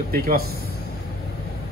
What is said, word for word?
振っていきます。